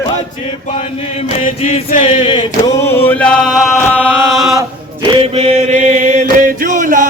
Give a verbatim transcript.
बचपन में जिसे झूला जिब्रील झूला